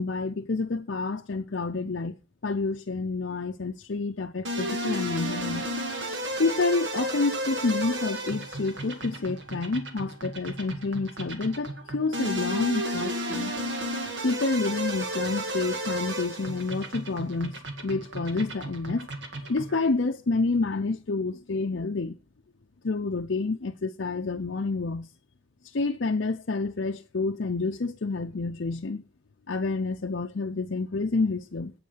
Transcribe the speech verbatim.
Mumbai because of the fast and crowded life. Pollution, noise, and street affect physical and mental health. People often skip meals or eat street food to save time. Hospitals and clinics are good, but queues are long and costly. People living in slums face sanitation and water problems, which causes the illness. Despite this, many manage to stay healthy through routine exercise or morning walks. Street vendors sell fresh fruits and juices to help nutrition. Awareness about health is increasingly slow.